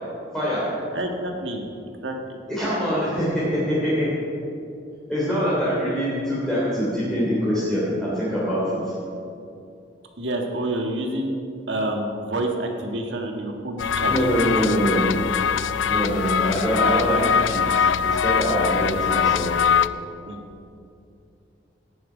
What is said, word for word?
Fire. Exactly. Exactly. Come on. It's not that I really took time to dig in the question and think about it. Yes, or you're using um voice activation on your phone. No, no, no, no, no, no. No, no, no. I don't, I don't like it. It's, it's better I do it myself.